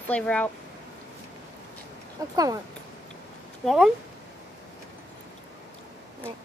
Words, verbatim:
flavor out. Oh, come on. That one?